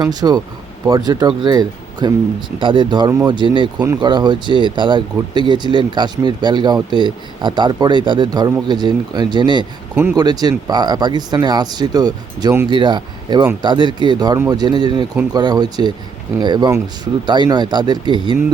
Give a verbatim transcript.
অধিকাংশ পর্যটকদের তাদের ধর্ম জেনে খুন করা হয়েছে। তারা ঘুরতে গিয়েছিলেন কাশ্মীর পেহেলগাঁওতে, আর তারপরেই তাদের ধর্মকে জেনে খুন করেছেন পাকিস্তানে আশ্রিত জঙ্গিরা, এবং তাদেরকে ধর্ম জেনে জেনে খুন করা হয়েছে। এবং শুধু তাই নয়, তাদেরকে হিন্দু